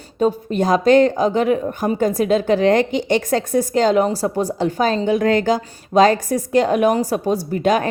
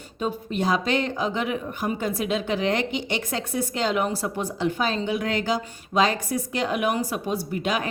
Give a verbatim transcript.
तो यहाँ पे अगर हम कंसिडर कर रहे हैं कि एक्स एक्सिस के अलोंग सपोज अल्फ़ा एंगल रहेगा, वाई एक्सिस के अलोंग सपोज बीटा